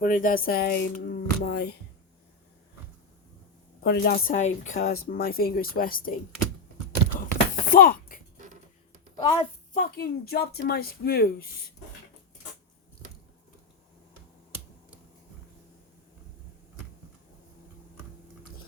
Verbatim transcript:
What did I say? My... What did I say? Because my finger's resting. Oh, fuck! I fucking dropped my screws.